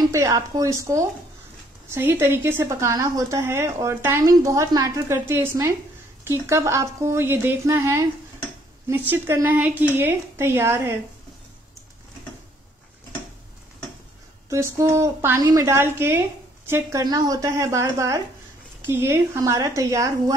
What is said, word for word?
पे आपको इसको सही तरीके से पकाना होता है और टाइमिंग बहुत मैटर करती है इसमें कि कब आपको ये देखना है, निश्चित करना है कि ये तैयार है। तो इसको पानी में डाल के चेक करना होता है बार बार कि ये हमारा तैयार हुआ